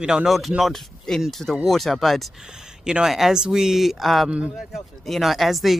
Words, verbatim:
you know, not not into the water, but you know, as we um, you know, as they